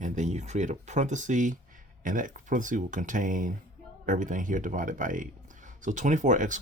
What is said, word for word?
and then you create a parenthesis, and that parenthesis will contain everything here divided by eight. So twenty-four x